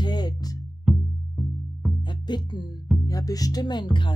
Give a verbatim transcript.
Autorität erbitten, ja bestimmen kann.